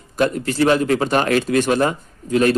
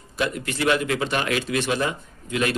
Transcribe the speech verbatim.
पिछली बार जो पेपर था एट्थ बेस वाला जुलाई